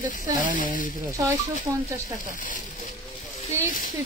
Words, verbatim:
দেখছেন ছয়শো পঞ্চাশ টাকা।